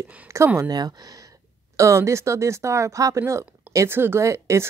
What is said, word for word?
Come on now. Um, this stuff didn't start popping up until glad it's